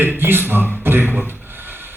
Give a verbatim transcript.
Дійсно, приклад.